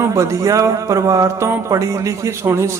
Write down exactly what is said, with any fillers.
ਵਧੀਆ ਪਰਿਵਾਰ ਤੋਂ ਪੜ੍ਹੀ ਲਿਖੀ ਸੋਹਣੀ